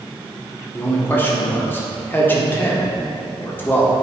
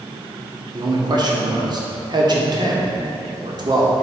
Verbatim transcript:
The only question was, had you ten or twelve?